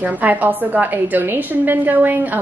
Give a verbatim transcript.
I've also got a donation bin going. Um,